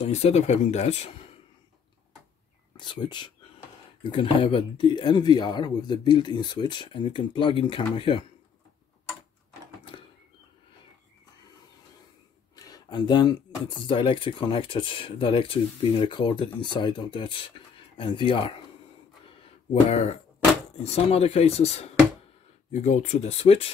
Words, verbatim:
So instead of having that switch, you can have a N V R with the built-in switch, and you can plug in camera here. And then it's directly connected, directly being recorded inside of that N V R. Where in some other cases, you go through the switch,